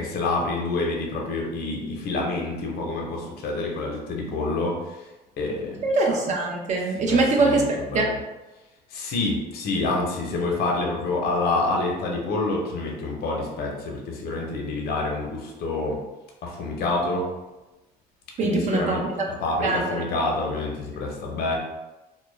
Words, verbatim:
Se la apri in due vedi proprio i, i filamenti, un po' come può succedere con la gette di pollo. E... interessante. E ci metti qualche spezia? Sì, sì, anzi, se vuoi farle proprio alla aletta di pollo ci metti un po' di spezie, perché sicuramente gli devi dare un gusto affumicato. Quindi tipo una paprika. Paprika affumicata ovviamente si presta bene.